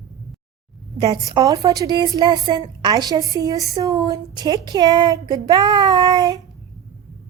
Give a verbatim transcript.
That's all for today's lesson. I shall see you soon. Take care. Goodbye.